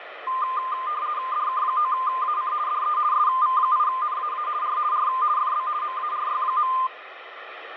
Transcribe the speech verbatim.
(no speech)